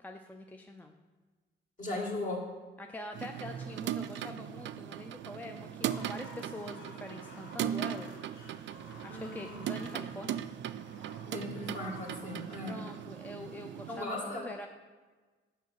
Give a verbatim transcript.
Californication não. Já enjoou? Aquela, até aquela tinha muito, eu gostava muito, não lembro qual é, uma que são várias pessoas diferentes cantando ela. Acho que é o quê? Dani California? Pode ser. Pronto, eu, eu gostava muito, era